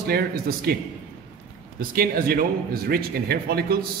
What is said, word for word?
layer is the skin. The skin, as you know, is rich in hair follicles.